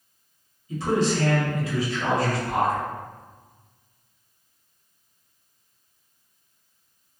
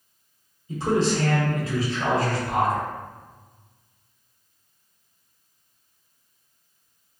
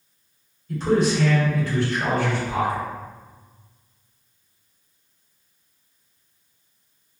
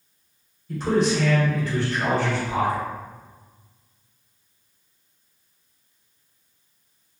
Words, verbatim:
He put his hand into his trousers pocket.